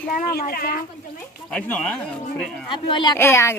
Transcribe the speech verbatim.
Happy Holi అక్క.